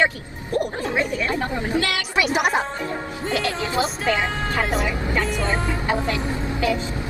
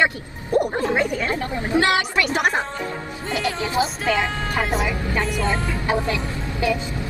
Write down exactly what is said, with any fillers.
Parakeet. Ooh, that was a great thing. Next. Great, don't mess up. Okay, antelope, bear, caterpillar, dinosaur, elephant, fish,